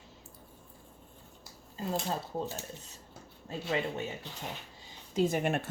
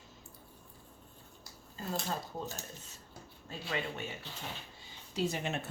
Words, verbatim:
And look how cool that is. Like right away I could tell. These are going to come